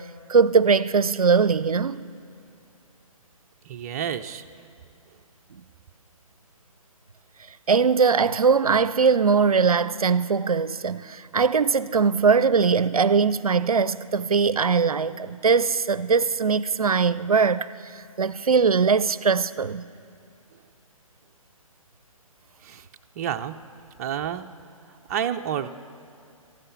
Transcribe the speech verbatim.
cook the breakfast slowly, you know? Yes. And uh, at home, I feel more relaxed and focused. I can sit comfortably and arrange my desk the way I like. This this makes my work like feel less stressful. Yeah. Uh, I am or